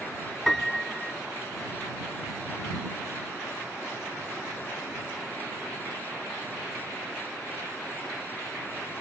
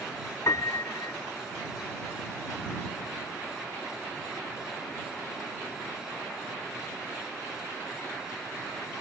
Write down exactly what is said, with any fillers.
(no speech)